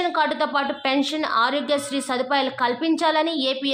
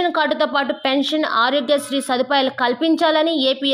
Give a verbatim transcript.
కార్డుతో పాటు పెన్షన్, ఆరోగ్యశ్రీ సదుపాయాలు కల్పించాలని ఏపీ